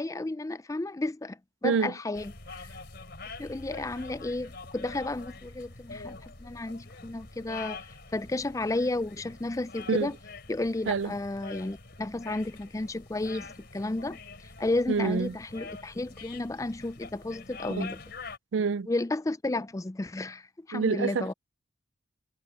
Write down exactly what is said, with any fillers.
أوي إن أنا فاهمة، لسه بادئة إمم. الحياة. يقول لي عاملة إيه، كنت داخلة بقى المناسبة باقول له: "يا دكتور أنا ح حاسة إن أنا عندي كورونا وكده." فاتكشف عليّا وشاف نَفَسي وكده، إمم. بيقول لي: "لأ، حلو. يعني النَفَس عندِك ما كانش كويس." والكلام ده. قال لي: "لازم تعملي إمم. تحل تحليل كورونا بقى نشوف إذا positive أو negative." إمم. وللأسف طلع positive الحمد لله للأسف. طبعًا.